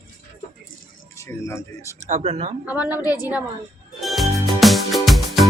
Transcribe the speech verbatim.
আপনার নাম? আমার নাম রেজিনা মাল।